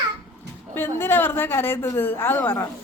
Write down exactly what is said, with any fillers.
എന്തിനാ വെറുതെ കരയുന്നത് അത് പറ.